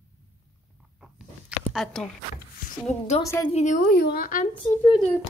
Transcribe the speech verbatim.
Attends. Donc dans cette vidéo, il y aura un petit peu de